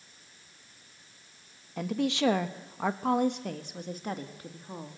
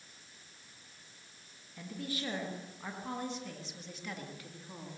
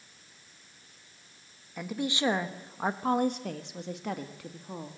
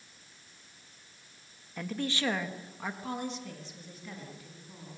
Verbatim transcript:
And to be sure our Polly's face was a study to behold.